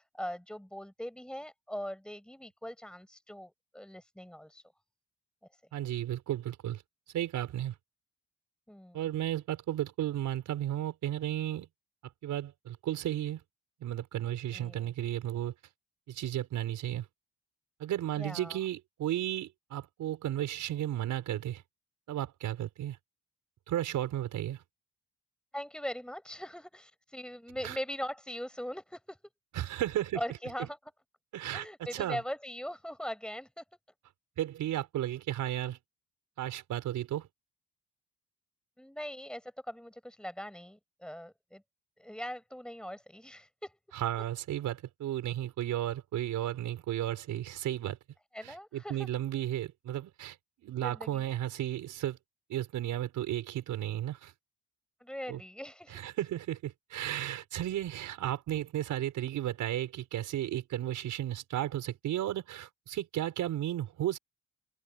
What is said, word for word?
अ, जो बोलते भी हैं और they give equal chance to listening also, ऐसे। हाँ जी, बिल्कुल, बिल्कुल। सही कहा आपने और हम्म। मैं इस बात को बिल्कुल मानता भी हूँ और कहीं न कहीं आपकी बात बिल्कुल सही है कि मतलब कन्वर्सेशन करने के लिए अपने को ये चीज़ें अपनानी चाहिए। अगर मान या लीजिए कि कोई आपको कन्वर्सेशन के मना कर दे, तब आप क्या करती हैं? थोड़ा शॉर्ट में बताइए। Thank you very much. C may may be not C you soon. और क्या, मे बी अच्छा, नेवर सी यू अगेन। फिर भी आपको लगे कि हाँ यार, काश बात होती तो? नहीं, ऐसा तो कभी मुझे कुछ लगा नहीं। अ, इत यार तू नहीं और सही। हाँ, सही बात है, तू नहीं कोई और, कोई और नहीं कोई और सही, सही बात है। है ना? इतनी लंबी है मतलब लाखों हैं ज़िंदगी। हँसी सिर्फ़ इस दुनिया में तू एक ही तो नहीं ना। तो रियली। चलिए आपने इतने सारे तरीके बताए कि कैसे एक कन्वर्सेशन स्टार्ट हो सकती है और उसके क्या-क्या मीन हो